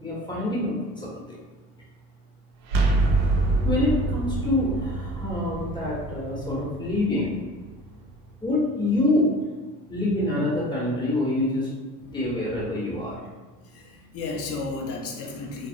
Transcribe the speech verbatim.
We are finding out something. When it comes to um, that uh, sort of living, would you live in another country or you just stay wherever you are? Yeah, so that's definitely